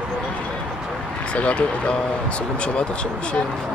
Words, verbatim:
סגרת, אתה סוגרים שבת עכשיו?